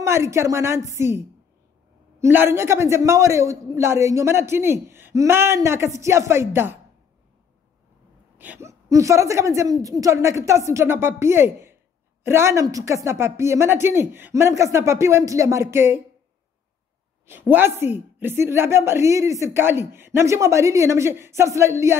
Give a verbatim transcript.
mari karmanansi mlaro nyoka benze maore mlare nyomana tini mana kasitia faida mfaransa kabenze mtu na kitasi mtu na papier rana mtu kasi na papier mana tini mana mkasi na papier wa mtilia marke wasi risi rabia riri serikali na mshe mwabarili na mshe sarsala